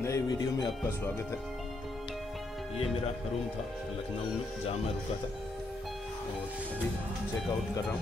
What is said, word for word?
नए वीडियो में आपका स्वागत है। ये मेरा रूम था लखनऊ में जहाँ मैं रुका था और अभी चेकआउट कर रहा हूँ।